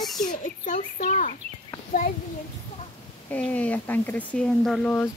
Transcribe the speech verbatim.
It's so soft. Fuzzy and soft. Eh, ya están creciendo los